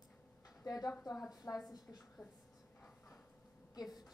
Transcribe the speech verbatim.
Der Doktor hat fleißig gespritzt. Gift